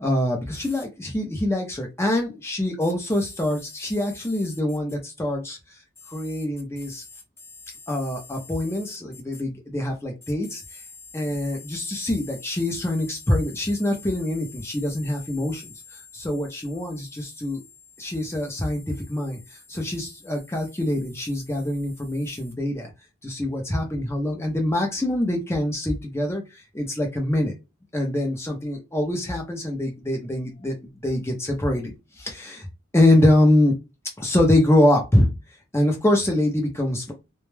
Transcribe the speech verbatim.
uh, because she like he he likes her, and she also starts. She actually is the one that starts creating these uh, appointments. Like they, they they have like dates, and just to see that she's trying to experiment. She's not feeling anything. She doesn't have emotions. So what she wants is just to. She's a scientific mind, so she's uh, calculated. She's gathering information, data to see what's happening, how long, and the maximum they can stay together. It's like a minute, and then something always happens, and they they they they, they get separated, and um, so they grow up, and of course the lady becomes